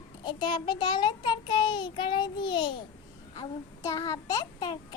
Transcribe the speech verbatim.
এটা হবে ডালের তরকারি কড়াই দিয়ে, আর ওটা হবে তরকারি।